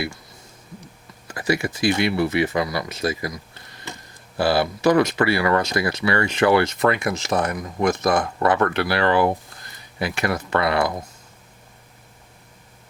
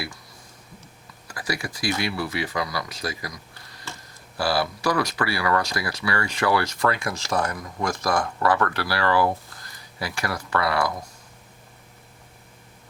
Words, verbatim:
I think a T V movie, if I'm not mistaken. Um, thought it was pretty interesting. It's Mary Shelley's Frankenstein with uh, Robert De Niro and Kenneth Branagh.